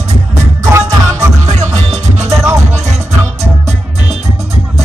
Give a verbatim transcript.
(no speech)